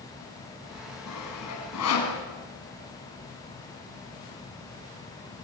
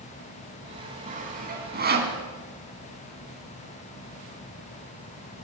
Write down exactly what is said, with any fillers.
(no speech)